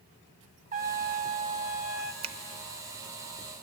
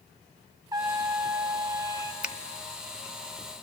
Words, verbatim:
(no speech)